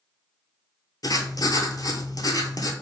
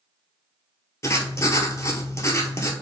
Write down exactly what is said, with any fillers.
(no speech)